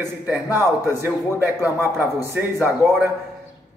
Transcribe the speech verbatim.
Internautas, eu vou declamar para vocês agora